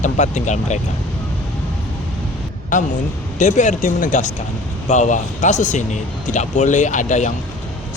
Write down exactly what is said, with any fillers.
tempat tinggal mereka. Namun, D P R D menegaskan bahwa kasus ini tidak boleh ada yang